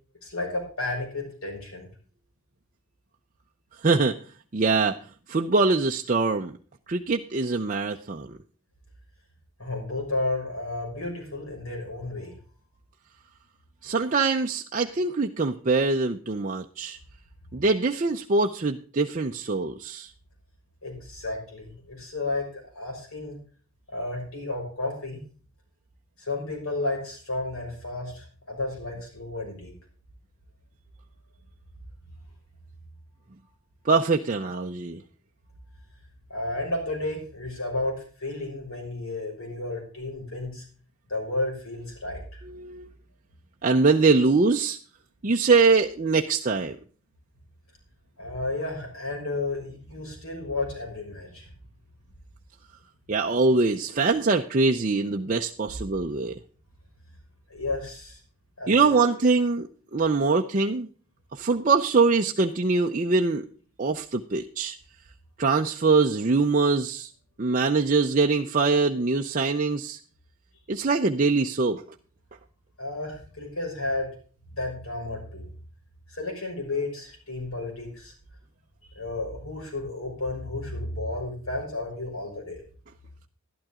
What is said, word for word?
It's like a panic with tension. Yeah, football is a storm, cricket is a marathon. Uh, Both are uh, beautiful in their own way. Sometimes I think we compare them too much. They're different sports with different souls. Exactly. It's like asking uh, tea or coffee. Some people like strong and fast, others like slow and deep. Perfect analogy. Uh, end of the day, it's about feeling when you, when your team wins, the world feels right. And when they lose, you say next time. Uh, yeah, and uh, you still watch every match. Yeah, always. Fans are crazy in the best possible way. Yes, You know, one absolutely. thing, one more thing. Football stories continue even off the pitch. Transfers, rumors, managers getting fired, new signings. It's like a daily soap. Uh, cricket had that drama too. Selection debates, team politics, uh, who should open, who should ball. Fans argue all the day.